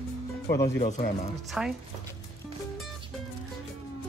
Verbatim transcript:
会有东西流出来吗？猜。